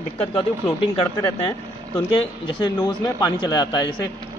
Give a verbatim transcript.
दिक्कत क्या होती है, वो फ्लोटिंग करते रहते हैं तो उनके जैसे नोज़ में पानी चला जाता है, जैसे